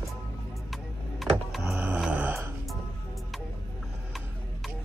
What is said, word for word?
(no speech)